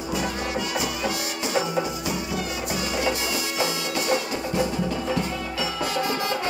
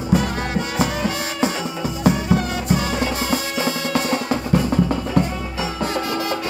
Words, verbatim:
(no speech)